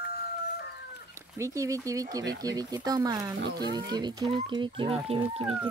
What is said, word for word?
Vicky, Vicky, Vicky, Vicky, Vicky, toma. Vicky, Vicky, Vicky, Vicky, Vicky, Vicky, Vicky, Vicky.